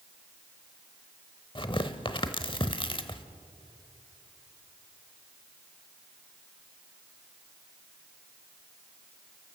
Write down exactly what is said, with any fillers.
(no speech)